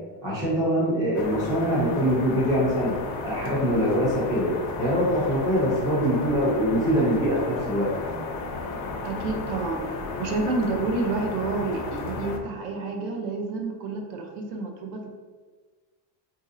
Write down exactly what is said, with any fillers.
عشان طبعًا آآ المصانع ممكن يكون فيها مثلًا آآ حاجة ملوثة كده، هي نقطة أخلاقية بس برضه مفيدة ومفيدة للبيئة في نفس الوقت. أكيد طبعًا، وشايفة إن ضروري الواحد وهو بي يفتح أي حاجة لازم كل التراخيص المطلوبة